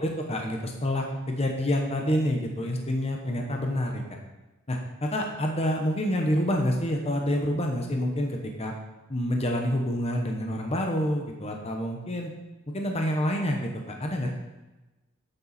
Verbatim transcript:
Itu Kak, gitu, setelah kejadian tadi nih gitu, instingnya ternyata benar nih Kak. Nah, Kakak ada mungkin yang dirubah nggak sih atau ada yang berubah nggak sih mungkin ketika, mmm, menjalani hubungan dengan orang baru gitu atau mungkin mungkin tentang yang lainnya gitu Kak, ada nggak?